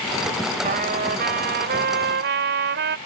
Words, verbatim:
(no speech)